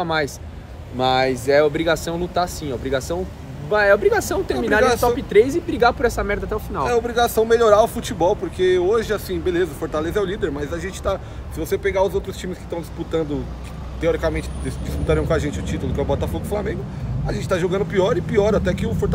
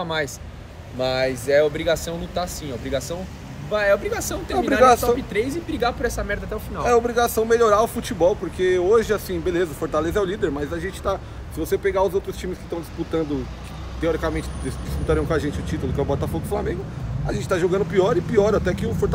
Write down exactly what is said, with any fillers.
mais. Mas é obrigação lutar sim, obrigação... É obrigação terminar obrigação... no top três e brigar por essa merda até o final. É obrigação melhorar o futebol, porque hoje, assim, beleza, o Fortaleza é o líder, mas a gente tá... Se você pegar os outros times que estão disputando, teoricamente disputariam com a gente o título, que é o Botafogo e o Flamengo, a gente tá jogando pior e pior, até que o Fortaleza